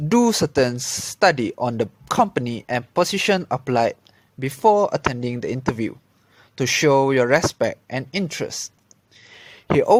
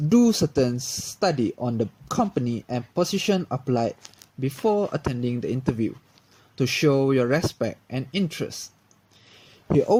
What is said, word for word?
do certain study on the company and position applied before attending the interview to show your respect and interest. He